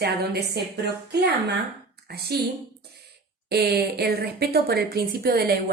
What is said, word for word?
sea, donde se proclama allí eh, el respeto por el principio de la igualdad.